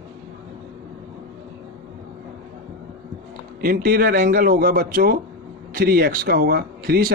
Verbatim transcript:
interior angle होगा बच्चों three x का होगा, थ्री